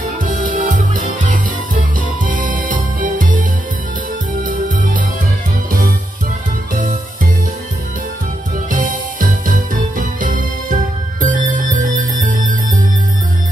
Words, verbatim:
(no speech)